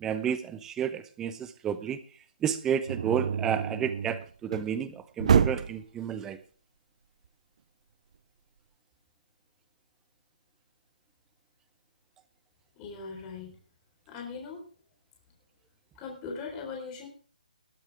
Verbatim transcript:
memories, and shared experiences globally. This creates a role uh, added depth to the meaning of computer in human life. Yeah, right. And you know, computer evolution